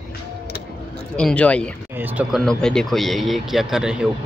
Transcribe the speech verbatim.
Enjoy. तो कन्नू भाई देखो ये ये क्या कर रहे हो।